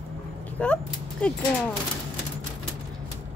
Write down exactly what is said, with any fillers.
Go. Good girl.